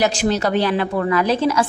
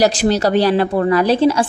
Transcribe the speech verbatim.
लक्ष्मी कभी अन्नपूर्णा, लेकिन